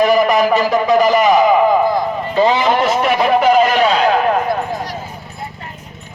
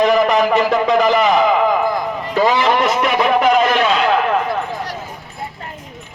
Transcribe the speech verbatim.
अंतिम टप्पा झाला. दोन कुस्त्या फक्त राहिलेल्या.